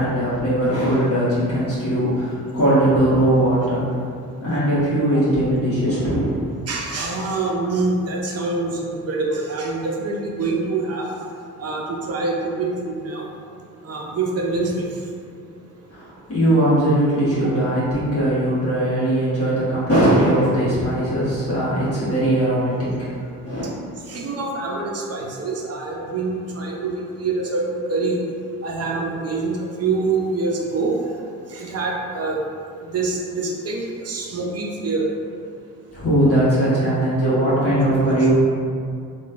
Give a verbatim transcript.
and have never fooled uh, chicken stew called it a raw water, and a few vegetable dishes too. Um, that sounds incredible. I'm definitely going to have uh, to try Ethiopian food now. Uh, you've convinced me. You absolutely should. I think uh, you'd really enjoy the complexity of the spices. Uh, it's very aromatic. Speaking of aromatic spices, I have been trying to recreate a certain curry I had on occasions a few years ago. It had uh, this distinct smoky flavor. Oh, that's a challenge. What kind of curry